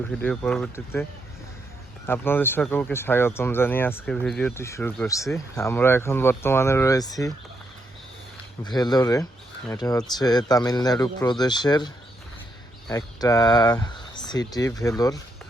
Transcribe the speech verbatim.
Video পরবর্তীতে আপনাদের সকলকে স্বাগতম জানিয়ে আজকে ভিডিওটি শুরু করছি। আমরা এখন বর্তমানে রয়েছি ভেলোরে। এটা হচ্ছে তামিলনাড়ু প্রদেশের একটা সিটি ভেলোর।